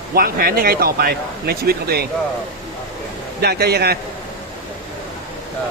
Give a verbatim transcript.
วางแผนยังไงต่อไปในชีวิตของตัวเองอยากจะยังไง